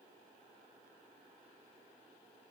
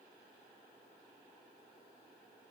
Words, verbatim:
(no speech)